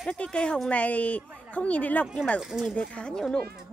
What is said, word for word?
Các cái cây hồng này không nhìn thấy lộc nhưng mà nhìn thấy khá nhiều nụ.